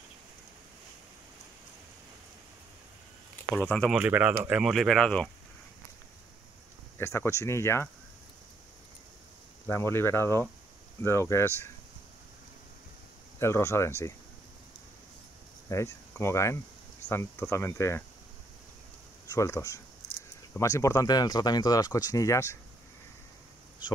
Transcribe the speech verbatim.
Por lo tanto hemos liberado, hemos liberado esta cochinilla, la hemos liberado de lo que es el rosal en sí. ¿Veis cómo caen? Están totalmente sueltos. Lo más importante en el tratamiento de las cochinillas